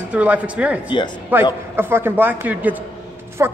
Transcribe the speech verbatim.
through life experience. Yes. Like, yep. a fucking black dude gets